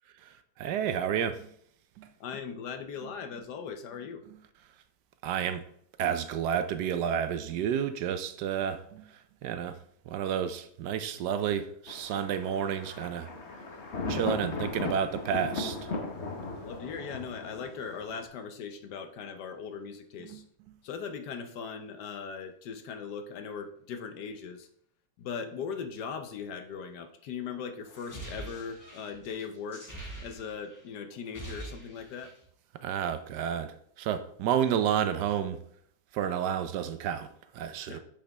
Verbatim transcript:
Hey, how are you? I am glad to be alive as always. How are you? I am as glad to be alive as you. Just, uh, you know, one of those nice, lovely Sunday mornings, kind of chilling and thinking about the past. Love to hear. Yeah, no, I, I liked our, our last conversation about kind of our older music tastes. So I thought it'd be kind of fun uh, to just kind of look. I know we're different ages, but what were the jobs that you had growing up? Can you remember like your first ever uh, day of work as a you know teenager or something like that? Oh, God. So mowing the lawn at home for an allowance doesn't count, I assume.